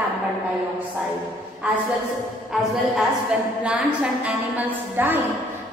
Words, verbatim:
carbon dioxide. As well as, as well as when plants and animals die,